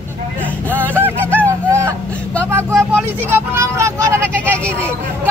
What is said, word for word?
Sakit tahu gua. Bapak gue polisi gak pernah melakukan anak kayak gini.